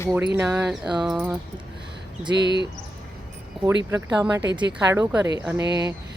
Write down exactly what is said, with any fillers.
હોળીના જે હોળી પ્રગટાવવા માટે જે ખાડો કરે અને